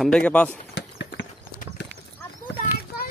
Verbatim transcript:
खंबे के पास।